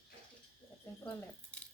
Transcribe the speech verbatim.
เป็นคนแบบ